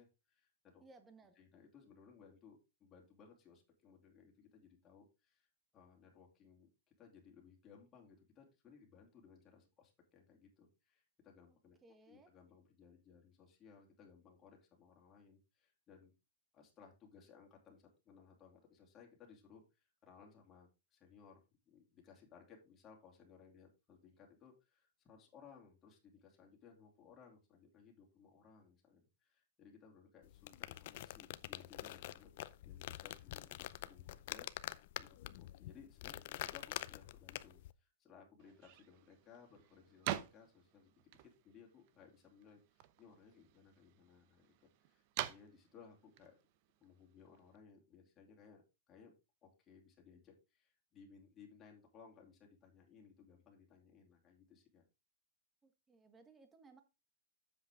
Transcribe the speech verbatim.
dan Iya benar. oke, nah itu sebenarnya membantu membantu banget sih ospek yang model kayak gitu, kita jadi tahu, eee, networking kita jadi lebih gampang gitu, kita sebenarnya dibantu dengan cara ospek yang kayak gitu. Kita gampang Oke. networking, kita gampang berjaring sosial, kita gampang korek sama orang lain, dan, eee, setelah tugasnya angkatan satu tentang satu angkatan selesai, kita disuruh kenalan sama senior, dikasih target misal kalau senior yang dia satu tingkat itu seratus orang, terus di tingkat selanjutnya lima puluh orang, selanjutnya lagi dua puluh lima orang misalnya. Jadi kita bener-bener kayak disuruh cari koneksi, diajarin untuk diajarkan untuk kerja, untuk networking. Jadi sebenarnya itu aku sudah terbantu. Setelah aku berinteraksi dengan mereka, berkoneksi dengan mereka, sosial dikit-dikit, jadi aku kayak bisa menilai, ini orangnya kayak gimana kayak gimana, kayak gitu. Jadinya di situlah aku kayak menghubungi orang-orang yang biasanya kayak kayaknya oke, bisa diajak, dimin dimintain tolong, nggak bisa ditanyain gitu, gampang ditanyain. Nah kayak gitu sih, Kak. Oke, berarti itu memang